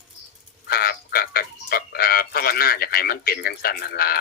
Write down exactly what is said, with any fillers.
ครับกับกับภาวนาอยากให้มันเป็นจังซั่นนั่นล่ะ